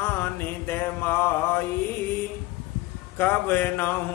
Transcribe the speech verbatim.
निद माई कब न